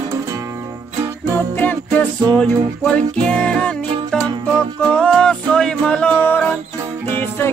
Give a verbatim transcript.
No crean que soy un cualquiera, ni tampoco soy malora. Dice